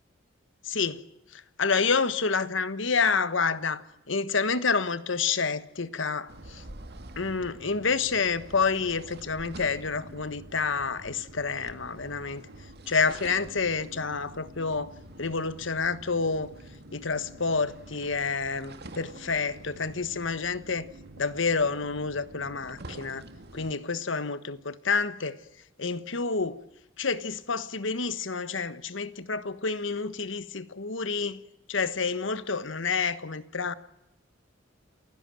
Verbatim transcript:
Sì, allora io sulla tranvia, guarda, inizialmente ero molto scettica, mm, invece poi effettivamente è di una comodità estrema, veramente. Cioè a Firenze ci ha proprio rivoluzionato i trasporti, è perfetto, tantissima gente davvero non usa più la macchina, quindi questo è molto importante e in più cioè ti sposti benissimo, cioè ci metti proprio quei minuti lì sicuri, cioè sei molto, non è come il tram.